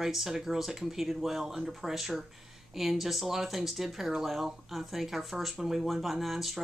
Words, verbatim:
Great set of girls that competed well under pressure, and just a lot of things did parallel. I think our first one we won by nine strokes.